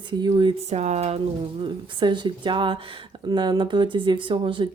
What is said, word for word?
асоціюється ну, все життя, на, на протязі всього життя.